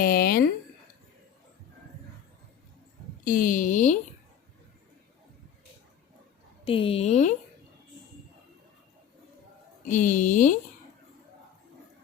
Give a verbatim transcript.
N E T E